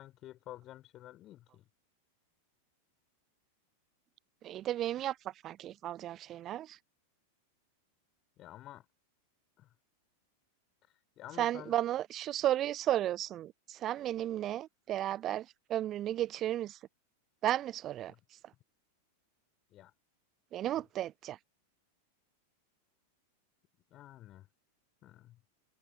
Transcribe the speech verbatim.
keyif alacağım şeyler değil ki. İyi de benim yapmaktan keyif alacağım şeyler. Ya ama ya ama Sen sen bana şu soruyu soruyorsun. Sen benimle beraber ömrünü geçirir misin? Ben mi soruyorum sana? ya Beni mutlu edeceksin. yani hı.